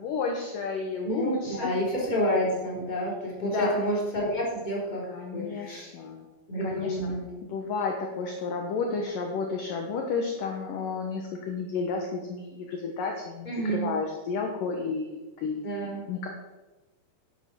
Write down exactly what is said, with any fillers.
больше и Ну лучше. да, и всё срывается, да. То есть, получается, Да. может сорваться сделка как бы Конечно, в любой конечно. момент. Бывает такое, что работаешь, работаешь, работаешь там, э, несколько недель, да, с людьми, и в результате не Мгм. закрываешь сделку, и ты Да. никак